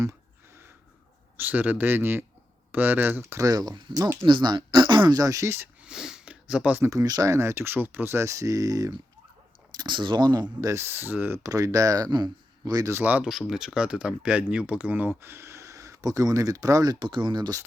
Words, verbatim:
всередині перекрило. Ну, не знаю, взяв шість, запас не помішає, навіть якщо в процесі сезону десь пройде, ну, вийде з ладу, щоб не чекати там п'ять днів, поки воно, поки вони відправлять, поки вони доставлять.